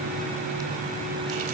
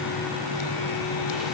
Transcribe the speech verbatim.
(no speech)